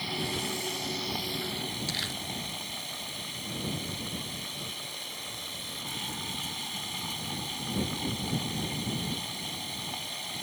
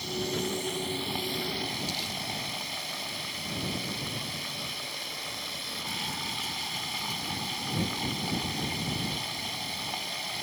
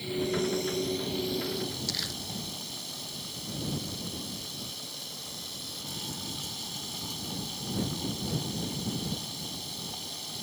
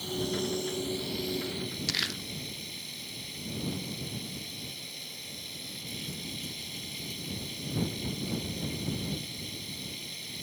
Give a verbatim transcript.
(no speech)